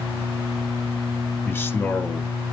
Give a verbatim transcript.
He snarled.